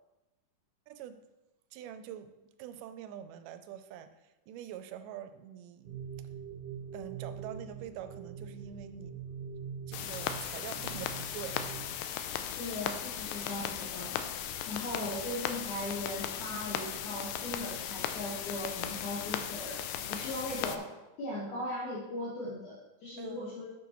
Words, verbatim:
那就这样就更方便了我们来做饭，因为有时候你嗯找不到那个味道，可能就是因为你这个材料放的不对。是的，确实是这样子的。然后我最近还研发了一套新的菜，叫做红烧猪腿儿，我是用那种电高压力锅炖的，就是如果嗯说